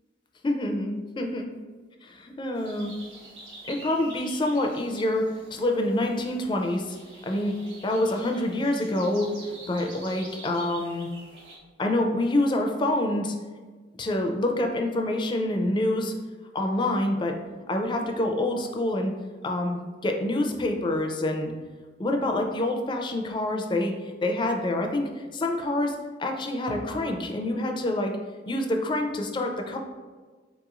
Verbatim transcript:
Um, It'd probably be somewhat easier to live in the nineteen twenties. I mean, that was a hundred years ago, but like, um, I know we use our phones to look up information and news online, but I would have to go old school and um, get newspapers. And what about like the old-fashioned cars they they had there? I think some cars actually had a crank, and you had to like use the crank to start the car.